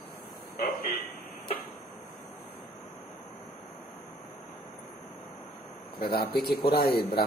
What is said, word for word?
Kereta api Cikuray, berapa?